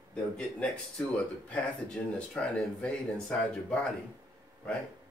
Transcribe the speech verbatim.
they'll get next to, or the pathogen that's trying to invade inside your body, right?